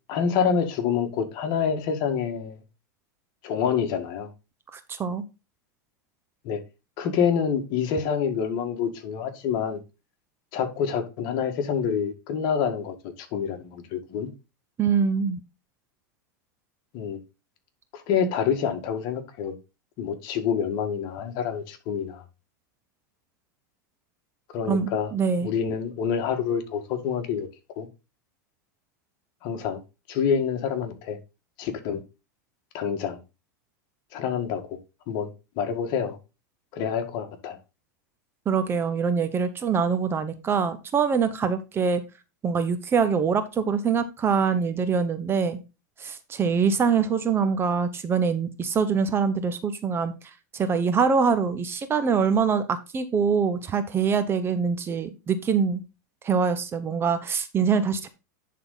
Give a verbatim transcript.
한 사람의 죽음은 곧 하나의 세상의 종언이잖아요. 그쵸. 네. 크게는 이 세상의 멸망도 중요하지만 작고 작은 하나의 세상들이 끝나가는 거죠. 죽음이라는 건 결국은. 음, 음, 크게 다르지 않다고 생각해요. 뭐 지구 멸망이나 한 사람의 죽음이나. 그럼, 그러니까 네. 우리는 오늘 하루를 더 소중하게 여기고 항상 주위에 있는 사람한테 지금, 당장 사랑한다고 한번 말해보세요. 그래야 할 것 같아요. 그러게요. 이런 얘기를 쭉 나누고 나니까 처음에는 가볍게 뭔가 유쾌하게 오락적으로 생각한 일들이었는데 제 일상의 소중함과 주변에 있- 있어주는 사람들의 소중함, 제가 이 하루하루 이 시간을 얼마나 아끼고 잘 대해야 되겠는지 느낀 대화였어요. 뭔가 인생을 다시